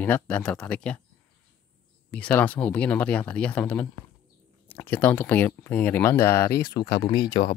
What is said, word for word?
minat dan tertarik ya, bisa langsung hubungi nomor yang tadi ya teman-teman. Kita untuk pengiriman dari Sukabumi, Jawa